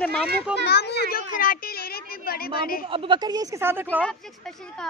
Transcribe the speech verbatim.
मामू को मामू जो खराटे ले रहे थे बड़े बड़े। अबू बकर ये इसके साथ रखवाओ।